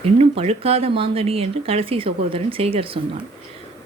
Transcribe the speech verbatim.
இன்னும் பழுக்காத மாங்கனி என்று கடைசி சகோதரன் சேகர் சொன்னான்.